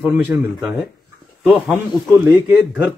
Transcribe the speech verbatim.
information मिलता है तो हम उसको लेके घर